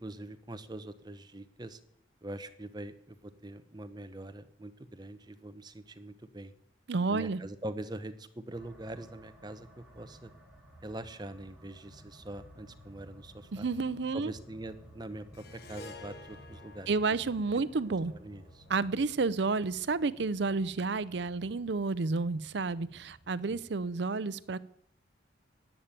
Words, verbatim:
inclusive com as suas outras dicas, eu acho que vai eu vou ter uma melhora muito grande e vou me sentir muito bem na minha Olha. casa. Talvez eu redescubra lugares na minha casa que eu possa relaxar, né, em vez de ser só antes como era no sofá, talvez tenha na minha própria casa vários outros lugares Eu que eu acho muito bom. funcione isso. Abrir seus olhos, sabe aqueles olhos de águia além do horizonte, sabe? Abrir seus olhos para